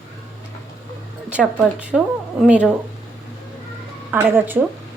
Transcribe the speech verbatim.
చెప్పచ్చు, మీరు అడగచ్చు.